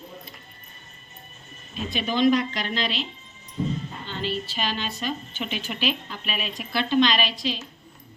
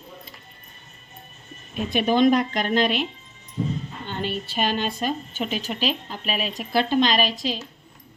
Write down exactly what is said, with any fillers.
याचे दोन भाग करणार आहे आणि छान असं छोटे छोटे आपल्याला याचे कट मारायचे.